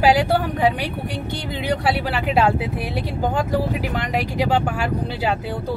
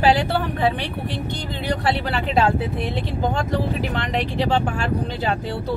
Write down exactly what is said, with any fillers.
पहले तो हम घर में ही कुकिंग की वीडियो खाली बना के डालते थे, लेकिन बहुत लोगों की डिमांड आई कि जब आप बाहर घूमने जाते हो तो